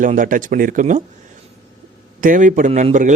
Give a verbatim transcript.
வந்து அட்டாச் பண்ணியிருக்கோங்க. தேவைப்படும் நண்பர்கள்